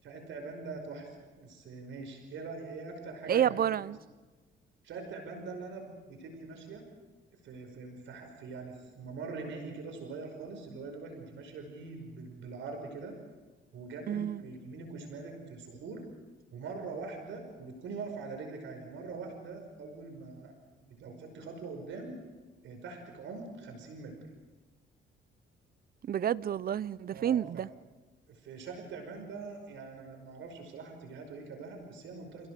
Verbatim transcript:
شقة تعبان ده تحفة، بس ماشي، ايه رأيك، ايه أكتر حاجة ايه عبارة عجبتك عن؟ أصلا؟ شقة تعبان ده اللي أنا بتبقي ماشية في في في, ح- في يعني في ممر مائي كده صغير خالص، اللي هو يا دوبك أنت ماشية فيه بال- بالعرض كده، وجنبك مم. يمينك وشمالك صخور، ومرة واحدة وبتكوني واقفة على رجلك عادي، مرة واحدة أول ما بت- لو خدتي خطوة قدام، آه، تحتك عمق خمسين متر. بجد والله، ده اه فين ف ده؟ في شقة تعبان ده، يعني انا ما اعرفش بصراحة اتجاهاته ايه كدهب، بس هي منطقة